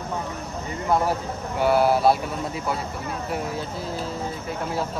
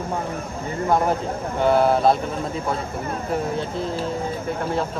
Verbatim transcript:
हे बी माळवाचे लाल कलरमध्ये पाहू शकतो तुम्ही. तर याची काही कमी जास्त